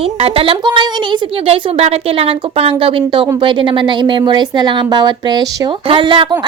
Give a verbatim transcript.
At alam ko nga yung iniisip nyo guys kung bakit kailangan ko pang gawin to kung pwede naman na i-memorize na lang ang bawat presyo. Hala, kung